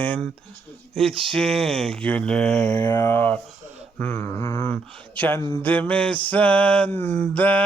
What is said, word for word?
içi gülüyor. Hmm, kendimi senden